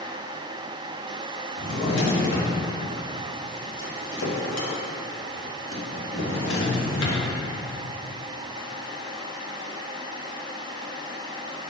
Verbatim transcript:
(no speech)